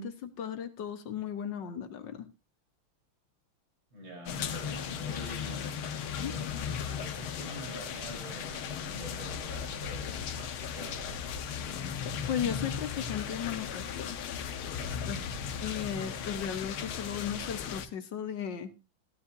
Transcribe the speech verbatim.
Está padre, todos son muy buena onda, la verdad. Ya, pues yo soy practicante de manufactura. Eh, pues realmente solo vemos el proceso de